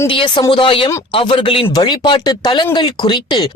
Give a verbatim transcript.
இந்திய சமுதாயம் அவர்களின் வழிபாட்டு தலங்கள் குறித்து